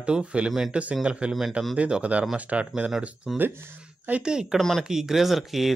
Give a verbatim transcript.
Two filament single filament ఉంది, ఇది ఒక థర్మోస్టాట్ మీద నడుస్తుంది. అయితే ఇక్కడ మనకి ఈ గ్రేజర్కి